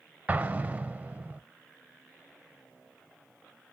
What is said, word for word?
(no speech)